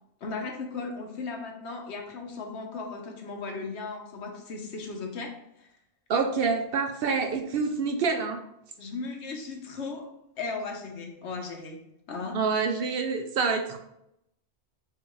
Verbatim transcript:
On arrête le call, on le fait là maintenant et après on s'envoie encore, euh, toi tu m'envoies le lien, on s'envoie toutes ces, ces choses, ok? Ok, parfait. Écoute, nickel, hein. Je me réjouis trop et on va gérer, on va gérer. Hein? On va gérer, ça va être